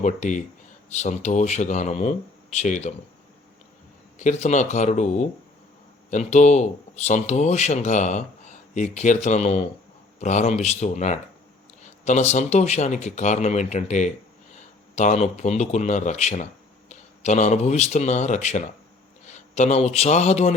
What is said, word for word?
బట్టి సంతోషగానము చేయుదము. కీర్తనాకారుడు ఎంతో సంతోషంగా ఈ కీర్తనను ప్రారంభిస్తూ ఉన్నాడు. తన సంతోషానికి కారణం ఏంటంటే తాను పొందుకున్న రక్షణ, తను అనుభవిస్తున్న రక్షణ. తన ఉత్సాహధ్వని